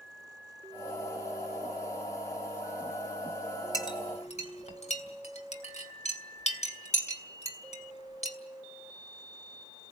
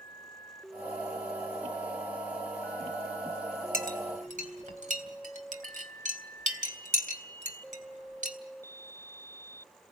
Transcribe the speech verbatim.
(no speech)